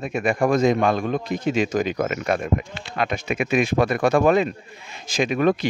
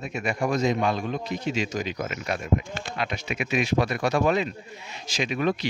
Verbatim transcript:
থেকে দেখাবো যে এই মালগুলো কি কি দিয়ে তৈরি করেন কাদের ভাই। আঠাশ থেকে তিরিশ পদের কথা বলেন, সেগুলো কি